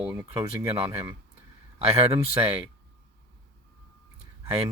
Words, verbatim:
and closing in on him. I heard him say, I am